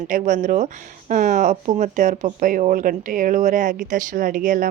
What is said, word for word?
ಗಂಟೆಗೆ ಬಂದರು. ಅಪ್ಪು ಮತ್ತು ಅವ್ರ ಪಪ್ಪ ಏಳು ಗಂಟೆ ಏಳುವರೆ ಆಗಿತ್ತು ಅಷ್ಟರಲ್ಲಿ ಅಡುಗೆ ಎಲ್ಲ